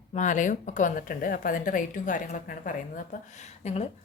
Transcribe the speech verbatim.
മാലയും ഒക്കെ വന്നിട്ടുണ്ട്. അപ്പോൾ അതിൻ്റെ റേറ്റും കാര്യങ്ങളൊക്കെയാണ് പറയുന്നത്. അപ്പോൾ നിങ്ങൾ